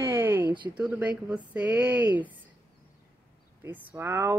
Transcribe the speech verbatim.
Gente, tudo bem com vocês? Pessoal,